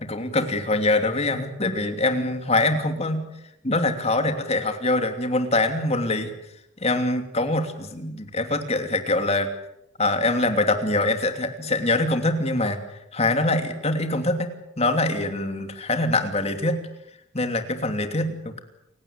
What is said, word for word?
cũng cực kỳ khó nhớ đối với em, tại vì em hóa em không có, rất là khó để có thể học vô được như môn toán, môn lý. Em có một, em có thể, thể kiểu là à, em làm bài tập nhiều em sẽ thể- sẽ nhớ được công thức, nhưng mà hóa nó lại rất ít công thức ấy, nó lại khá là nặng về lý thuyết, nên là cái phần lý thuyết